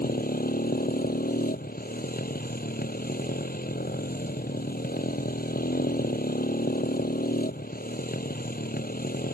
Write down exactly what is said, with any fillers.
(no speech)